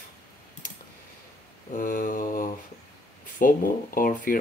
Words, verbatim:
Uh, FOMO or fear